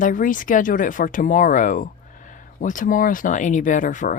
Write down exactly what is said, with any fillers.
They rescheduled it for tomorrow. Well, tomorrow's not any better for